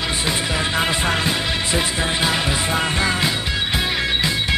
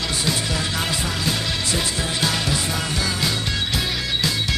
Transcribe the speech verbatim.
Six to nine to five, six to nine to five.